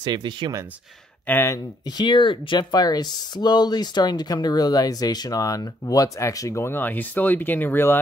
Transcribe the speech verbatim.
save the humans. And here, Jetfire is slowly starting to come to realization on what's actually going on. He's slowly beginning to realize